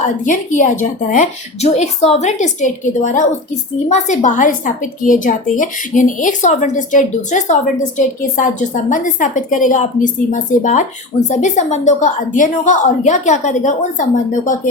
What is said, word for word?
अध्ययन किया जाता है जो एक सॉवरेंट स्टेट के द्वारा उसकी सीमा से बाहर स्थापित किए जाते हैं। यानी एक सॉवरेंट स्टेट दूसरे सॉवरेंट स्टेट के साथ जो संबंध स्थापित करेगा अपनी सीमा से बाहर, उन सभी संबंधों का अध्ययन होगा और यह क्या करेगा, उन संबंधों का